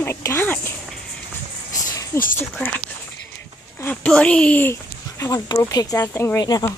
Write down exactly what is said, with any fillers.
Oh my god. Mister Crap. Ah, buddy. I want to bro kick that thing right now.